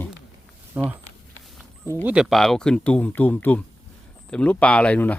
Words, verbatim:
เนาะอู้แต่ปลาก็ขึ้นตูมตูมตูมแต่ไม่รู้ปลาอะไรนู่นน่ะ